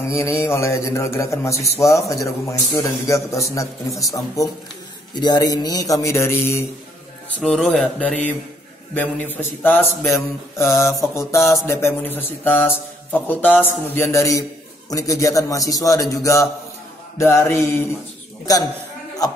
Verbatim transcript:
Ini oleh Jenderal Gerakan Mahasiswa Fajar Agung Mangekyo dan juga Ketua Senat Universitas Lampung. Jadi hari ini kami dari seluruh ya, dari B E M Universitas, B E M uh, Fakultas, D P M Universitas, Fakultas, kemudian dari unit kegiatan mahasiswa dan juga dari kan